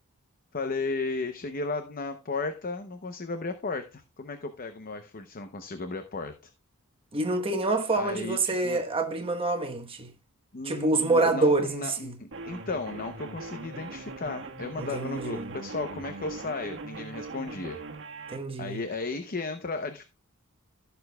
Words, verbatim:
Falei, cheguei lá na porta, não consigo abrir a porta. Como é que eu pego o meu iFood se eu não consigo abrir a porta? E não tem nenhuma forma de Aí, você tipo, abrir manualmente. Tipo, os hum, não, moradores em na- si. então, não que eu consegui identificar. Eu mandava no grupo, Entendi. pessoal, como é que eu saio? Ninguém me respondia. Entendi. Aí é aí que entra a